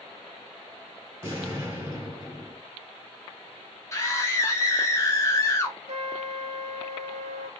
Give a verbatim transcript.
(no speech)